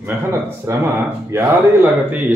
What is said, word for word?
మెహనత్ శ్రమ, ప్యారీ లగతి